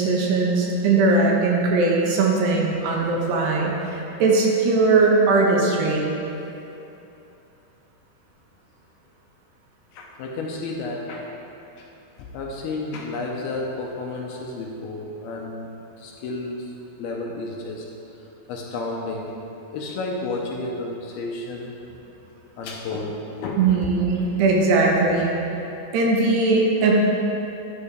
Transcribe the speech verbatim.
musicians interact and create something on the fly. It's pure artistry. I can see that. I've seen live jazz performances before, and the skill level is just astounding. It's like watching a conversation unfold. Mm, exactly. And the